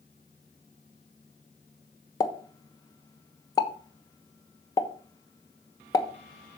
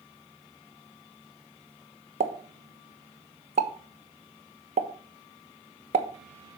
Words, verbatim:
(no speech)